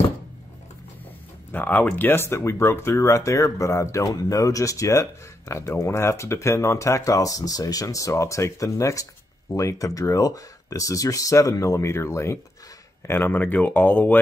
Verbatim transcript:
Now, I would guess that we broke through right there, but I don't know just yet. And I don't want to have to depend on tactile sensations, so I'll take the next length of drill. This is your seven millimeter length, and I'm going to go all the way